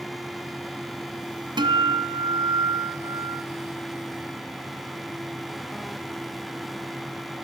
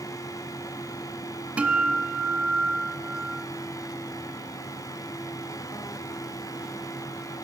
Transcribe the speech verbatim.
(no speech)